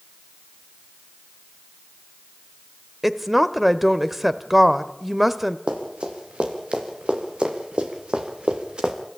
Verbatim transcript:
It's not that I don't accept God. You must un-